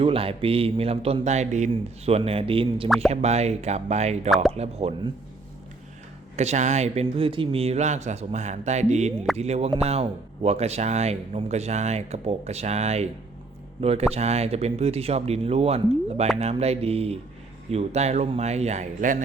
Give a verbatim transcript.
อายุหลายปีมีลำต้นใต้ดินส่วนเหนือดินจะมีแค่ใบกาบใบดอกและผลกระชายเป็นพืชที่มีรากสะสมอาหารใต้ดินหรือที่เรียกว่าเง่าหัวกระชายนมกระชายกระโปกกระชายโดยกระชายจะเป็นพืชที่ชอบดินร่วนระบายน้ำได้ดีอยู่ใต้ร่มไม้ใหญ่และ